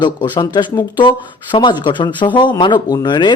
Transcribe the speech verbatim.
ও সন্ত্রাসমুক্ত সমাজ গঠন সহ মানব উন্নয়নের